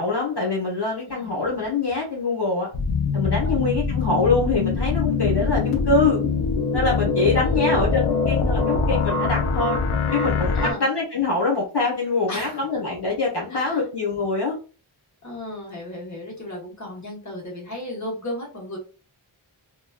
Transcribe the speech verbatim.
lắm, tại vì mình lên cái căn hộ để mình đánh giá trên Google á, thì mình đánh cho nguyên cái căn hộ luôn thì mình thấy nó cũng kỳ đến là chung cư, nên là mình chỉ đánh giá ở trên Booking thôi, cái Booking mình đã đặt thôi, chứ mình cũng bắt đánh cái căn hộ đó một sao trên Google Maps lắm rồi bạn, để cho cảnh báo được nhiều người á. Ờ, hiểu, hiểu, hiểu, nói chung là cũng còn nhân từ tại vì thấy gom gom hết mọi người